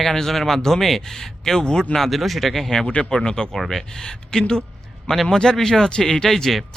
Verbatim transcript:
মেকানিজমের মাধ্যমে কেউ ভোট না দিলেও সেটাকে হ্যাঁ ভোটে পরিণত করবে। কিন্তু মানে মজার বিষয় হচ্ছে এইটাই যে